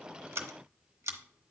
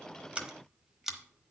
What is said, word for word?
(no speech)